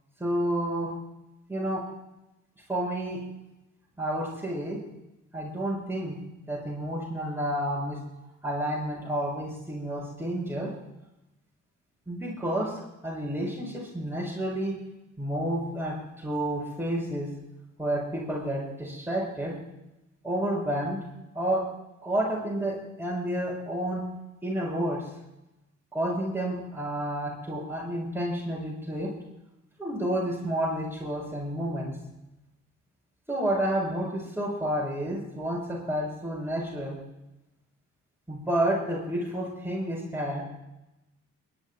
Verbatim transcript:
So, you know, for me, I would say I don't think that emotional uh, misalignment always signals danger because our relationships naturally move uh, through phases where people get distracted, overwhelmed, or caught up in the in their own inner worlds, causing them uh, to unintentionally drift from those small rituals and moments. So what I have noticed so far is once I felt so natural, but the beautiful thing is that